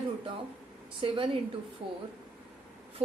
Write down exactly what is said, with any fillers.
root of seven into four.